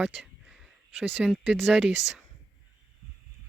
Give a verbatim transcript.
Щось він підзаріс.